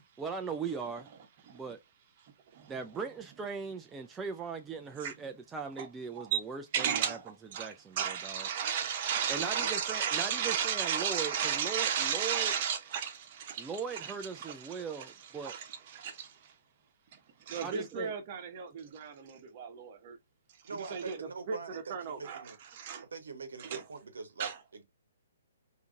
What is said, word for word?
Well, I know we are, but that Brenton Strange and Trayvon getting hurt at the time they did was the worst thing that happened to Jacksonville, dog. And not even saying, not even saying Lloyd, because Lloyd, Lloyd, Lloyd hurt us as well. But well, I just think kind of held his ground a little bit while Lloyd hurt. You know, I think, the no, Brian, to the I, think turnover. Making, I think you're making a good point because, like, it,